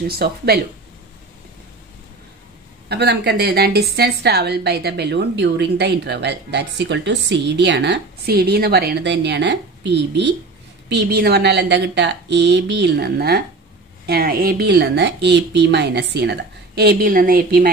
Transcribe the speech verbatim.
distance of balloon. അപ്പോൾ നമുക്ക് എന്ത് എഴുതാം? Distance travel by the balloon during the interval that's equal to C D ആണ്. C D എന്ന് പറയുന്നത് തന്നെയാണ് പി ബി. പി ബി എന്ന് പറഞ്ഞാൽ എന്താ കിട്ടുക? എ ബിയിൽ നിന്ന് എ ബിയിൽ നിന്ന് എ പി മൈനസ് ചെയ്യണത്. എ ബിയിൽ നിന്ന് എ പി